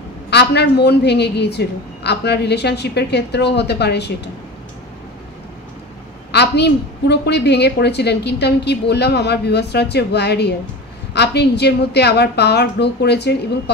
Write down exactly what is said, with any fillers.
আপনার মন ভেঙে গিয়েছিল, আপনার রিলেশনশিপের ক্ষেত্রেও হতে পারে সেটা। আপনি পুরোপুরি ভেঙে পড়েছিলেন, কিন্তু আমি কি বললাম আমার ভিউয়ার্সরা হচ্ছে ওয়ারিয়ার। আপনি নিজের মধ্যে আবার পাওয়ার গ্রো করেছেন এবং